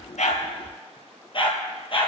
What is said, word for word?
(no speech)